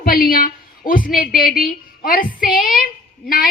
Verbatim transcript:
पलियां उसने दे दी और सेम